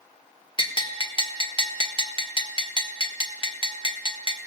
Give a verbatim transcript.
(no speech)